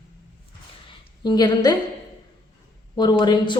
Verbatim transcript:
இங்கேருந்து ஒரு ஒரு இன்ச்சு